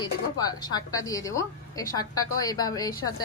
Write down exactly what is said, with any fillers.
দিয়ে দেবো, শাকটা দিয়ে দেবো। এই শাকটাকেও এইভাবে এর সাথে